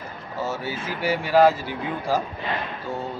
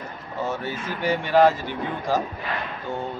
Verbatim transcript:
और इसी पे मेरा आज रिव्यू था। तो